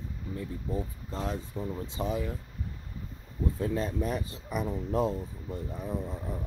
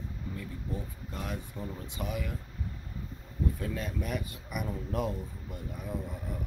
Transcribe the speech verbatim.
maybe both guys going to retire within that match. I don't know, but I don't. I,